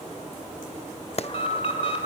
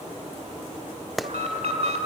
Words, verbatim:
(no speech)